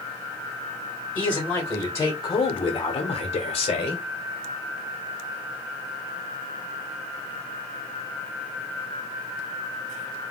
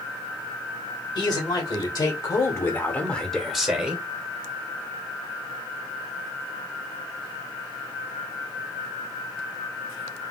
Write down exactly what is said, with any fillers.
He isn't likely to take cold without him, I dare say.